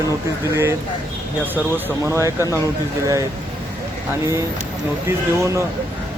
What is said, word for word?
notice दिली आहे, या सर्व समन्वयकांना नोटीस दिल्या आहेत आणि नोटीस देऊन